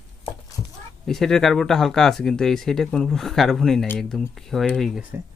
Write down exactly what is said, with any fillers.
এই সাইডের কার্বনটা হালকা আছে কিন্তু এই সাইডে কোনো কার্বনই নাই একদম ক্ষয় হয়ে গেছে